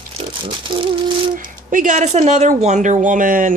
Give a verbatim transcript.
We got us another Wonder Woman.